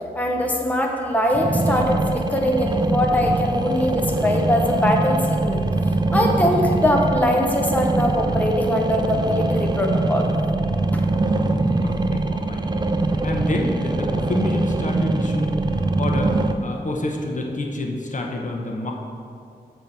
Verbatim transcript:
and the smart light started flickering in what I can only describe as a battle scene. I think the appliances are now operating under the military protocol. And then the coffee machine started issuing order, uh, process to the kitchen started on the mark.